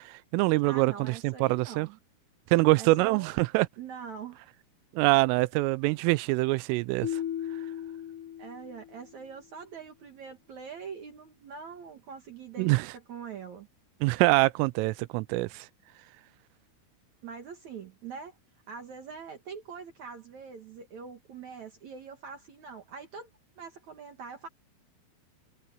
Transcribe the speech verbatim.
Eu não lembro Ah, agora não, quantas essa aí temporadas são. não. Você não gostou, Essa eu não? não. Não. Ah, não, essa é bem divertida, eu gostei dessa. É, é, essa aí eu só dei o primeiro play e não, não consegui identificar com ela. Ah, acontece, acontece. Mas assim, né? Às vezes é. Tem coisa que às vezes eu começo e aí eu falo assim, não. Aí todo mundo começa a comentar. Eu falo,